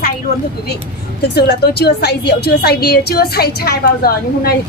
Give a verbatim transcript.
say luôn thưa quý vị. Thực sự là tôi chưa say rượu, chưa say bia, chưa say chai bao giờ, nhưng hôm nay